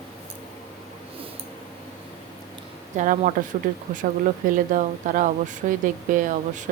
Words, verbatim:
যারা মটরশুঁটির খোসাগুলো ফেলে দাও তারা অবশ্যই দেখবে, অবশ্যই